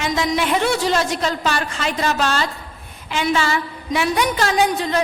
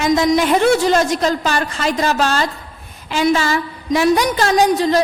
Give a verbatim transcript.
and the Nehru Zoological Park, Hyderabad, and the Nandan Kanan